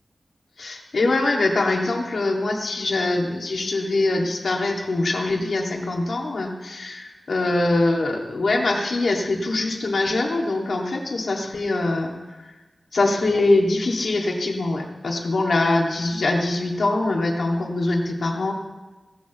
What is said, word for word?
Et ouais, ouais, ben, par exemple, euh, moi, si je, si je devais euh, disparaître ou changer de vie à cinquante ans, euh, euh, ouais, ma fille, elle serait tout juste majeure, donc en fait, ça serait, euh, ça serait difficile, effectivement, ouais. Parce que bon, là, à dix-huit à dix-huit ans, ben, t'as encore besoin de tes parents.